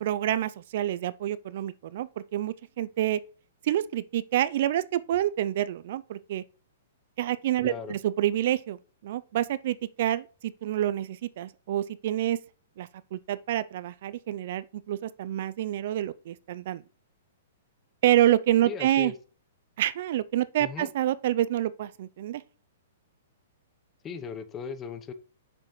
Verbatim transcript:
programas sociales de apoyo económico, ¿no? Porque mucha gente sí los critica y la verdad es que puedo entenderlo, ¿no? Porque cada quien habla de Claro. su privilegio, ¿no? Vas a criticar si tú no lo necesitas o si tienes la facultad para trabajar y generar incluso hasta más dinero de lo que están dando. Pero lo que no Sí, así te es. ajá, lo que no te ha Ujú. pasado, tal vez no lo puedas entender. Sí, sobre todo eso, mucho